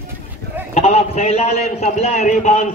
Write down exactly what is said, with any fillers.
Tawag sa ilalim, sablay, rebound